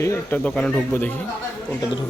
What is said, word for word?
একটা দোকানে ঢুকবো, দেখি কোনটাতে ঢুকবো।